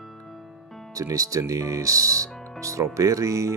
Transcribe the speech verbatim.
jenis-jenis stroberi,